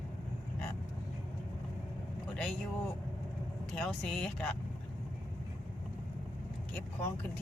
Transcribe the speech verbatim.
ผู้ใดอยู่แถวเสกะเก็บของขึ้น